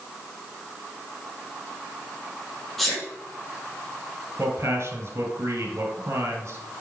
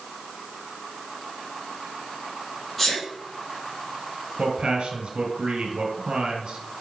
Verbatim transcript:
What passions, what greed, what crimes